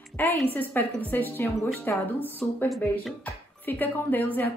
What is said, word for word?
É isso, espero que vocês tenham gostado. Um super beijo. Fica com Deus e até